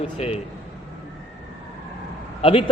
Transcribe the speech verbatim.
છે. અભી